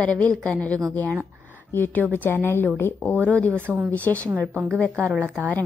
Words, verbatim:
വരവേൽക്കാനൊരുങ്ങുകയാണ്. YouTube ചാനലിലൂടെ ഓരോ ദിവസവും വിശേഷങ്ങൾ പങ്കുവെക്കാറുള്ള താരങ്ങൾ